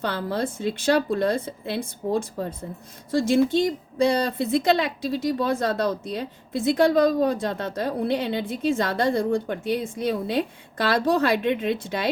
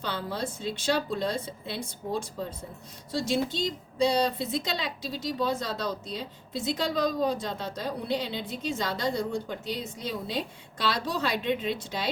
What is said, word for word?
Farmers, rickshaw pullers and sports person. सो जिनकी physical activity बहुत ज़्यादा होती है, फिज़िकल वर्क बहुत ज़्यादा होता है, उन्हें एनर्जी की ज़्यादा ज़रूरत पड़ती है, इसलिए उन्हें कार्बोहाइड्रेट रिच डाइट